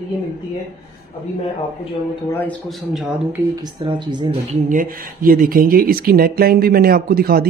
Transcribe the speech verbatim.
ये मिलती है। अभी मैं आपको जो है वो थोड़ा इसको समझा दूं कि ये किस तरह चीज़ें लगी हुई हैं। ये देखेंगे, इसकी नेक लाइन भी मैंने आपको दिखा दी।